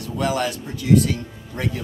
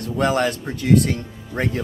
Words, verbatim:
as well as producing regular